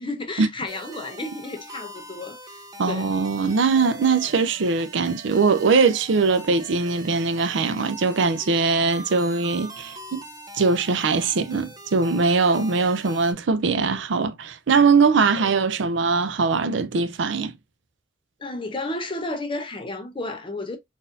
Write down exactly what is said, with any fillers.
海洋馆也也差不多，对。哦，那那确实感觉我我也去了北京那边那个海洋馆，就感觉就就是还行，就没有没有什么特别好玩。那温哥华还有什么好玩的地方呀？嗯，你刚刚说到这个海洋馆，我就